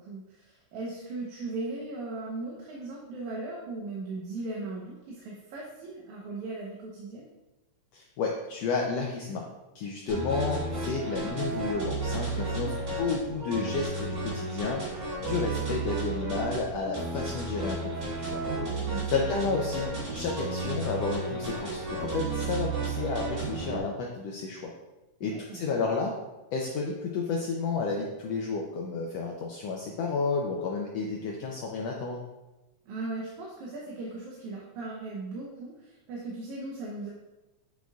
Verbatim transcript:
Coup. Est-ce que tu verrais euh, un autre exemple de valeur ou même de dilemme en ligne qui serait facile à relier à la vie quotidienne? Ouais, tu as l'arisma, qui justement fait la non-violence, hein, qui influence beaucoup de gestes du quotidien, du respect de la vie animale à la façon de gérer un conflit, tu vois. Tu as clairement aussi chaque action va avoir une conséquence. Donc en fait, ça va pousser à réfléchir à l'impact de ses choix. Et toutes ces valeurs-là, elles se relient plutôt facilement à la vie de tous les jours, comme euh, faire attention à ses paroles, ou encore même aider quelqu'un sans rien attendre. Ah ouais, je pense que ça, c'est quelque chose qui leur parlerait beaucoup parce que tu sais, nous, ça nous